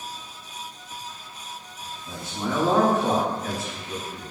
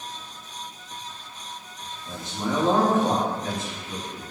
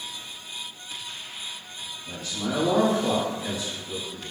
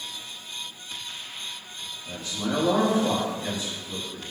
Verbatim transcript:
That's my alarm clock. That's